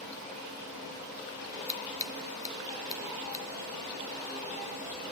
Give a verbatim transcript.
(no speech)